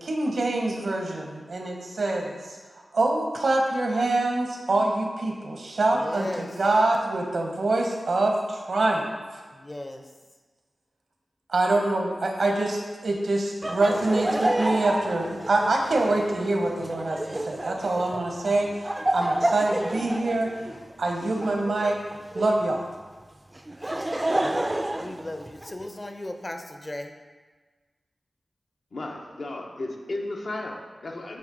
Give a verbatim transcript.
King James Version, and it says, "Oh, clap your hands, all you people. Shout yes. unto God with the voice of triumph." Yes. I don't know. I, I just, it just resonates with me after. I, I can't wait to hear what the Lord has to say. That's all I want to say. I'm excited to be here. I yield my mic. Love y'all. We love you too. What's on you, Apostle J? My God, it's in the sound. That's what I